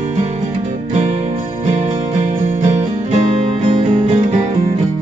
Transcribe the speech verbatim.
(no speech)